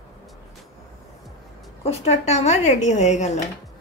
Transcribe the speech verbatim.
কোস্টারটা আমার রেডি হয়ে গেল।